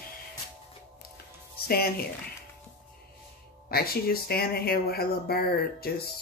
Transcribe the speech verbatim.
stand here. Like she just standing here with her little bird just